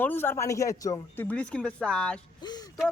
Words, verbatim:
মরুস আর পানি খেয়েছ তুই ব্রিজ কিনবে চাস তো